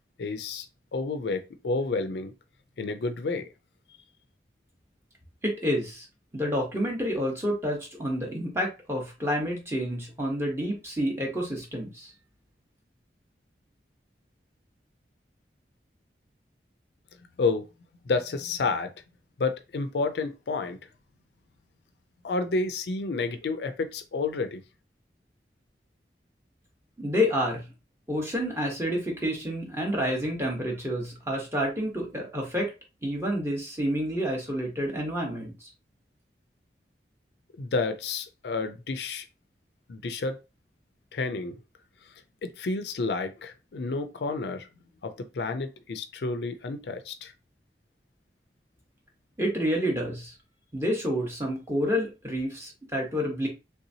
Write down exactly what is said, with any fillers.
is overwhel- overwhelming in a good way. It is. The documentary also touched on the impact of climate change on the deep sea ecosystems. Oh, that's a sad but important point. Are they seeing negative effects already? They are. Ocean acidification and rising temperatures are starting to a- affect even these seemingly isolated environments. That's a dish disheartening. It feels like no corner of the planet is truly untouched. It really does. They showed some coral reefs that were ble-